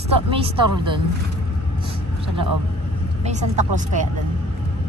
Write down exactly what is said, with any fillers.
May store dun sa loob. May Santa Claus kaya dun.